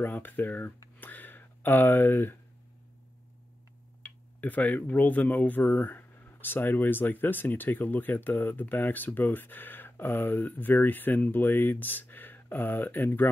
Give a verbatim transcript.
drop there. Uh, if I roll them over sideways like this, and you take a look at the, the backs, they're both uh, very thin blades, uh, and ground